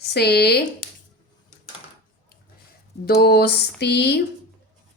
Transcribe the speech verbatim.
से दोस्ती